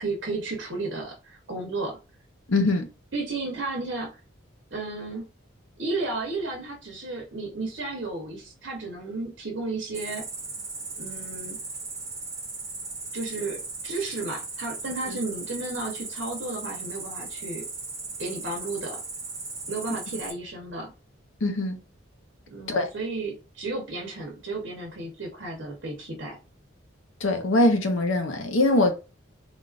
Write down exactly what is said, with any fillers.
可以可以去处理的工作。嗯哼，毕竟它你想，嗯，医疗医疗它只是你你虽然有一它只能提供一些，嗯，就是知识嘛，它但它是你真正的去操作的话是没有办法去给你帮助的，没有办法替代医生的。嗯哼，嗯，对。所以只有编程，只有编程可以最快的被替代。对，我也是这么认为，因为我